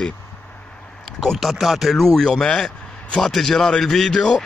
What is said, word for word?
contattate lui o me, fate girare il video